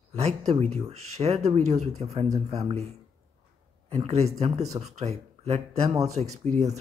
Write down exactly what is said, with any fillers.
Like the video, share the videos with your friends and family. Encourage them to subscribe. Let them also experience